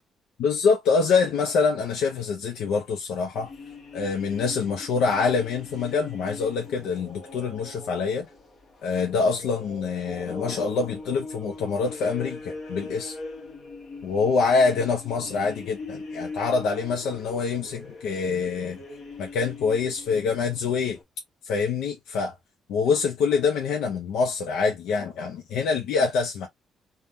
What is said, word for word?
بالظبط. اه زائد مثلا انا شايف اساتذتي برضو الصراحه آه، من الناس المشهوره عالميا في مجالهم. عايز اقول لك كده الدكتور المشرف عليا آه، ده اصلا آه، ما شاء الله بيطلب في مؤتمرات في امريكا بالاسم، وهو قاعد هنا في مصر عادي جدا. يعني اتعرض عليه مثلا ان هو يمسك آه، مكان كويس في جامعة زويل، فاهمني؟ ف ووصل كل ده من هنا من مصر عادي، يعني يعني هنا البيئة تسمح.